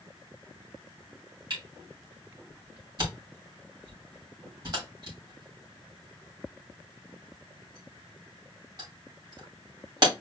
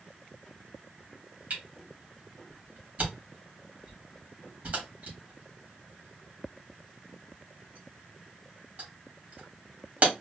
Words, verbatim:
(no speech)